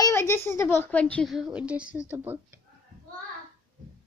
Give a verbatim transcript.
Hey, but this is the book. When you, this is the book.